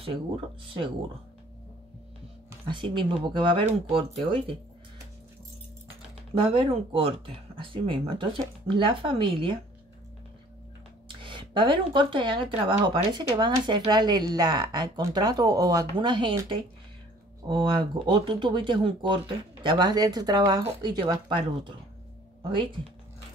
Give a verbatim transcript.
Seguro, seguro. Así mismo, porque va a haber un corte, oíste. Va a haber un corte, así mismo. Entonces, la familia... Va a haber un corte ya en el trabajo. Parece que van a cerrarle la, el contrato o alguna gente. O, algo, o tú tuviste un corte. Te vas de este trabajo y te vas para el otro. ¿Oíste?